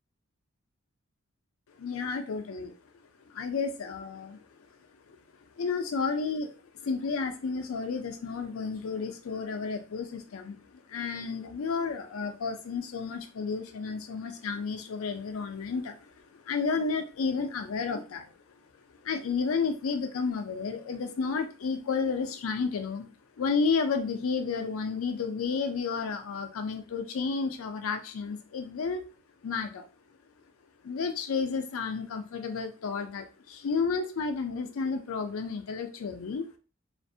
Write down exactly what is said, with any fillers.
Yeah, totally. I guess, uh, you know, sorry, simply asking a sorry that's not going to restore our ecosystem. And we are uh, causing so much pollution and so much damage to our environment, and we are not even aware of that. And even if we become aware, it does not equal restraint, you know. Only our behavior, only the way we are uh, coming to change our actions, it will matter. Which raises the uncomfortable thought that humans might understand the problem intellectually,